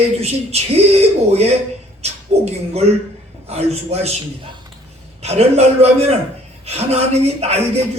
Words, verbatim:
해주신 최고의 축복인 걸 알 수가 있습니다. 다른 말로 하면 하나님이 나에게